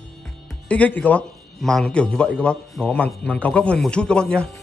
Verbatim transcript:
ích ích thì các bác, màn kiểu như vậy các bác, nó màn màn cao cấp hơn một chút các bác nhá.